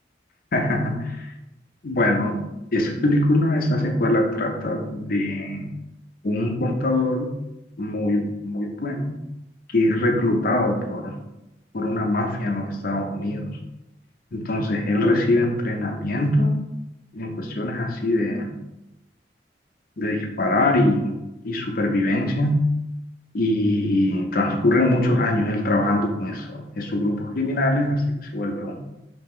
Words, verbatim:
Bueno, esa película, esa secuela trata de un contador muy, muy bueno que es reclutado por, por una mafia en los Estados Unidos. Entonces, él recibe entrenamiento en cuestiones así de, de disparar y, y supervivencia y transcurren muchos años él trabajando con eso, esos grupos criminales hasta que se vuelve un